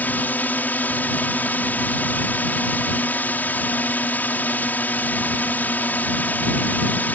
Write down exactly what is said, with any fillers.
(no speech)